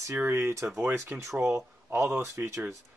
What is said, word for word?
Siri to voice control, all those features